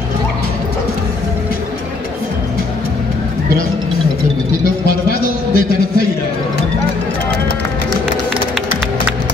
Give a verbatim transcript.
Barbado de Terceira.